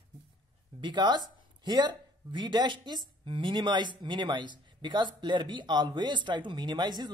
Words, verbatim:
because here V dash is minimize minimize because player B always try to minimize his